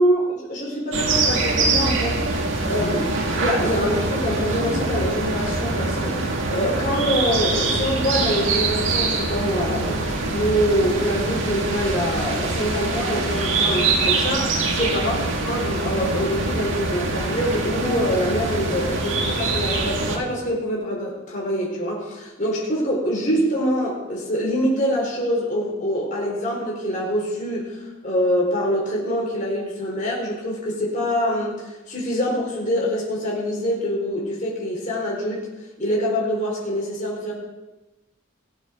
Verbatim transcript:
Je ne suis pas d'accord avec moi, en fait. Euh, là, il y a un truc à poser aussi dans la génération, parce que euh, quand on, si on voit dans les générations qui vont, nous, la vie qui vient il y a cinquante ans, comme ça, c'est pas grave, quand on a beaucoup de période, du coup, là, parce qu'elle pouvait pas travailler, tu vois. Donc, je trouve que justement, limiter la chose au, au, à l'exemple qu'il a reçu Euh, par le traitement qu'il a eu de sa mère, je trouve que c'est pas euh, suffisant pour se responsabiliser de, du fait qu'il c'est un adulte, il est capable de voir ce qui est nécessaire de faire